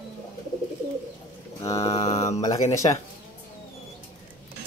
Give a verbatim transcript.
Uh, malaki na siya.